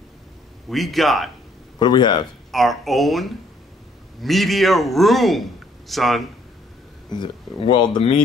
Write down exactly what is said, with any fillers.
We got... What do we have? Our own media room, son. Well, the media...